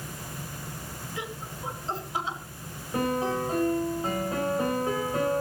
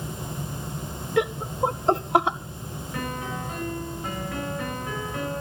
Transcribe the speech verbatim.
What the fuck?